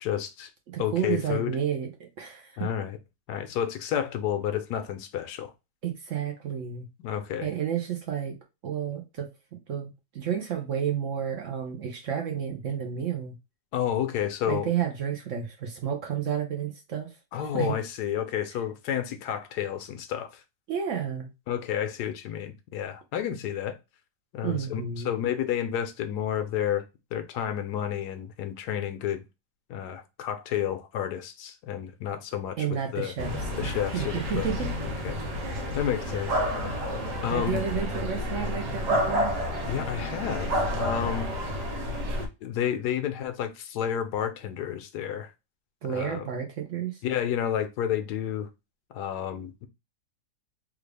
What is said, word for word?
Just The food okay is like food? mid. All right. All right. So it's acceptable, but it's nothing special. Exactly. And, Okay. and it's just like, well, the, f- the the drinks are way more um extravagant than the meal. Oh, okay. Like they So, have drinks where, that- where smoke comes out of it and stuff. oh, I Like, see. Okay. So fancy cocktails and stuff. yeah. Okay, I see what you mean. Yeah, I can see that. Uh, so, so hmm maybe they invested more of their their time and money in in training good uh, cocktail artists, and not so much And with not the the chefs. the chefs or the cooks. Okay, that makes sense. Have you ever Um, been to a restaurant like that before? yeah, I have. Um, they they even had like flair bartenders there. Blair Uh, bartenders? yeah, you know, like where they do. Um,